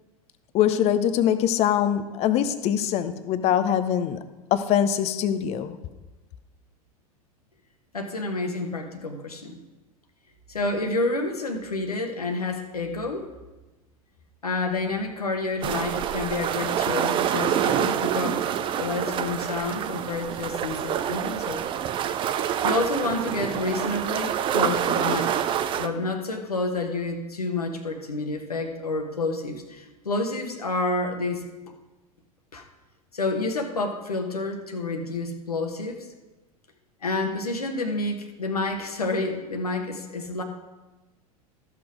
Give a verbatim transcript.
What should I do to make it sound at least decent without having a fancy studio? That's an amazing practical question. So if your room is untreated and has echo, uh, dynamic cardioid mic can be a great choice to less from sound compared to the sensor. You also want to get reasonably close to the mic, but not so close that you get too much proximity effect or plosives. Plosives are these, so use a pop filter to reduce plosives, and position the mic, the mic, sorry, the mic is, is